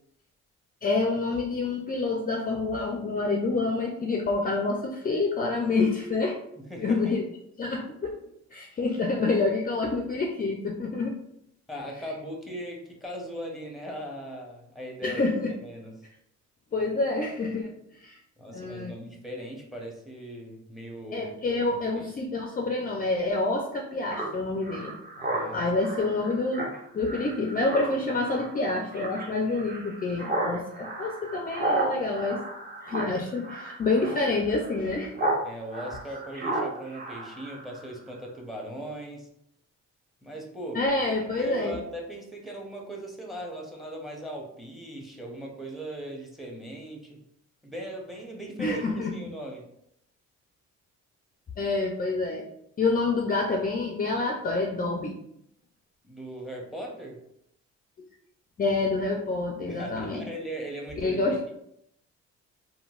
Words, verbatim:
É o nome de um piloto da Fórmula um, meu marido ama e queria colocar no nosso filho, claramente, né? Eu não ia deixar. Então é melhor que coloque no periquito. Ah, acabou que, que casou ali, né? A, a ideia, mais ou menos. Pois é. Nossa, mas nome diferente, parece É meio. porque é, o- é um, si- é um sobrenome, é, é Oscar Piastri o nome dele. Aí vai ser o nome do, do periquito. Mas eu prefiro chamar só de Piastri, eu acho mais bonito do que Oscar. Oscar também é legal, mas Piastri, bem diferente assim, né? É, o Oscar pode deixar para um peixinho, para seu espanta-tubarões. Mas, pô, É, pois eu é. até pensei que era alguma coisa, sei lá, relacionada mais a alpiste, alguma coisa de semente. Bem, bem, bem diferente, assim, o nome. É, pois é. E o nome do gato é bem, bem aleatório, é Dobby. Do Harry Potter? É, do Harry Potter, exatamente. Ele é, ele é muito Ele gosta. antigo.